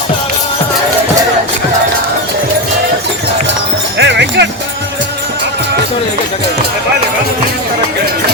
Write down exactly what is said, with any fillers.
Venkat